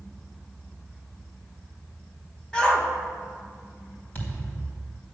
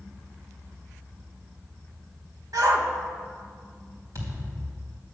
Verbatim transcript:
(no speech)